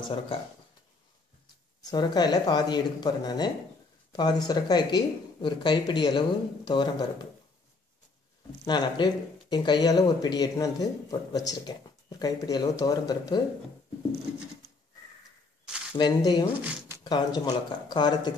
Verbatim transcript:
சுரக்காய் சுரக்காயில் பாதி எடுக்க போகிறேன். நான் பாதி சுரக்காய்க்கு ஒரு கைப்பிடி அளவு துவரம் பருப்பு நான் அப்படியே என் கையால் ஒரு பிடி எட்டுன்னு வந்து வச்சுருக்கேன். ஒரு கைப்பிடி அளவு துவரம் பருப்பு, வெந்தயம், காஞ்ச மிளகா, காரத்துக்கு